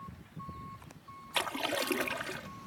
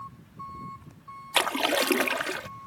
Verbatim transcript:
(no speech)